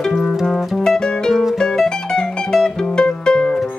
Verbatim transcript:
(no speech)